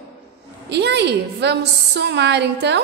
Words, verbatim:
E aí, vamos somar então?